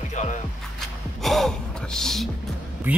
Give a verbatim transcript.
되게 알아요. 다시.